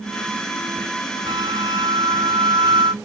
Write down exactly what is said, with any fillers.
(no speech)